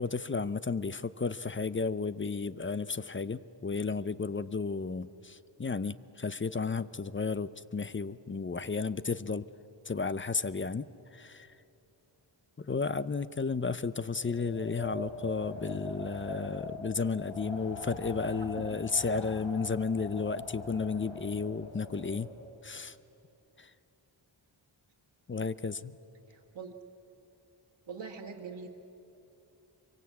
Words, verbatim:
هو طفل عامة بيفكر في حاجة وبيبقى نفسه في حاجة، ولما بيكبر برضو يعني خلفيته عنها بتتغير وبتتمحي و- وأحيانا بتفضل، تبقى على حسب يعني. وقعدنا نتكلم بقى في التفاصيل اللي ليها علاقة بال بالزمن القديم، وفرق بقى ال- السعر من زمان لدلوقتي، وكنا بنجيب ايه وبناكل ايه، وهكذا. وال... والله حاجات جميلة.